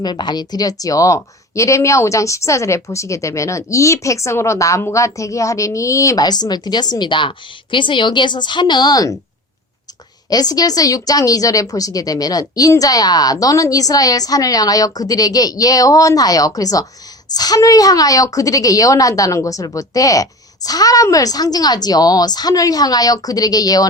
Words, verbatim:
말씀을 많이 드렸지요. 예레미야 오 장 십사 절에 보시게 되면은 이 백성으로 나무가 되게 하리니 말씀을 드렸습니다. 그래서 여기에서 산은 에스겔서 육 장 이 절에 보시게 되면은 인자야 너는 이스라엘 산을 향하여 그들에게 예언하여, 그래서 산을 향하여 그들에게 예언한다는 것을 볼 때 사람을 상징하지요. 산을 향하여 그들에게 예언